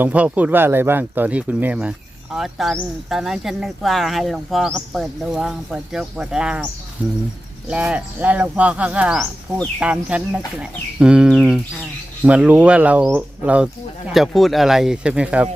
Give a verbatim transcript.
หลวงพ่อพูดว่าอะไรบ้างตอนที่คุณแม่มาอ๋อตอนตอนนั้นฉันนึกว่าให้หลวงพ่อเขาเปิดดวงเปิดโชคเปิดลาภและและหลวงพ่อเขาก็พูดตามฉันนึกแหละอืมเหมือนรู้ว่าเราเราจะพูดอะไรใช่ไหมครับ